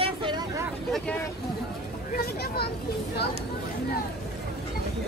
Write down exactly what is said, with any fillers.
Yeah, say that, yeah. Okay.